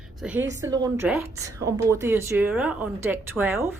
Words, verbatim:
So here's the laundrette on board the Azura on deck twelve.